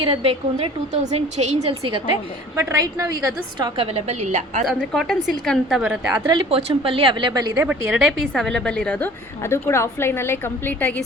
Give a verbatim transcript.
ಇರೋದು ಬೇಕು ಅಂದರೆ ಟೂ ತೌಸಂಡ್ ಚೇಂಜಲ್ಲಿ ಸಿಗುತ್ತೆ. ಬಟ್ ರೈಟ್ ನಾವು ಈಗ ಅದು ಸ್ಟಾಕ್ ಅವೈಲೇಬಲ್ ಇಲ್ಲ. ಅಂದರೆ ಕಾಟನ್ ಸಿಲ್ಕ್ ಅಂತ ಬರುತ್ತೆ, ಅದರಲ್ಲಿ ಪೋಚಂಪಲ್ಲಿ ಅವೈಲೇಬಲ್ ಇದೆ. ಬಟ್ ಎರಡೇ ಪೀಸ್ ಅವೈಲೇಬಲ್ ಇರೋದು, ಅದು ಕೂಡ ಆಫ್ಲೈನಲ್ಲೇ ಕಂಪ್ಲೀಟಾಗಿ